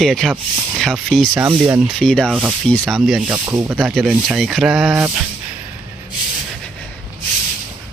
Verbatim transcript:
เดตครับครับฟรีสามเดือนฟรีดาวครับฟรีสามเดือนกับครูพัฒนาเจริญชัยครับ